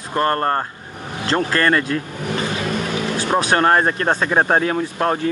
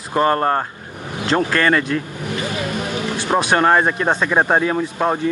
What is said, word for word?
Escola John Kennedy, os profissionais aqui da Secretaria Municipal de